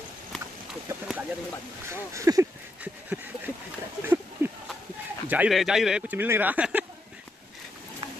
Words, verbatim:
जा ही रहे जा ही रहे कुछ मिल नहीं रहा।